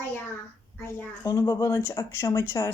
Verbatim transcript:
Ayağı. Ayağı. Onu baban aç, akşam açar.